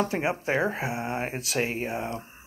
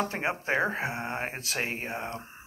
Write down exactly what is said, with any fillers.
something up there. Uh, it's a uh,